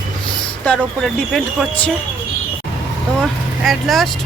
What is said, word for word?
তার উপরে ডিপেন্ড করছে। তো অ্যাট লাস্ট